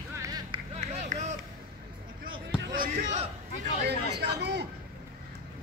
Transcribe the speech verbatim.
Jusqu'à nous.